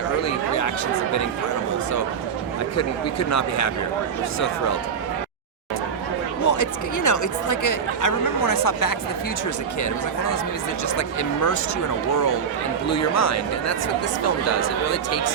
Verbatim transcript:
Early reactions have been incredible, so I couldn't, we could not be happier. We're so thrilled. Well, it's, you know, it's like a, I remember when I saw Back to the Future as a kid. It was like one of those movies that just like immersed you in a world and blew your mind. And that's what this film does. It really takes